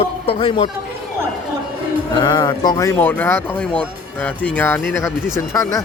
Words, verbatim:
ต้องให้หมดอ่าต้องให้หมดนะฮะต้องให้หมดนะที่งานนี้นะครับอยู่ที่เซ็นทรัลนะ